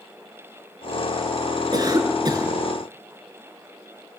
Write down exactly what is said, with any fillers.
(no speech)